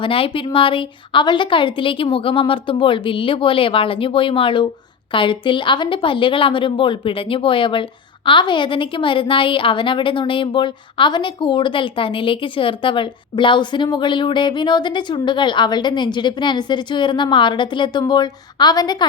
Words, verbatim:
അവനായി പിന്മാറി അവളുടെ കഴുത്തിലേക്ക് മുഖമമർത്തുമ്പോൾ വില്ലുപോലെ വളഞ്ഞുപോയി മാളു. കഴുത്തിൽ അവൻ്റെ പല്ലുകൾ അമരുമ്പോൾ പിടഞ്ഞുപോയവൾ. ആ വേദനയ്ക്ക് മരുന്നായി അവനവിടെ നുണയുമ്പോൾ അവനെ കൂടുതൽ തന്നിലേക്ക് ചേർത്തവൾ. ബ്ലൗസിനു മുകളിലൂടെ വിനോദിന്റെ ചുണ്ടുകൾ അവളുടെ നെഞ്ചിടിപ്പിനനുസരിച്ച് ഉയർന്ന മാറിടത്തിലെത്തുമ്പോൾ അവൻ്റെ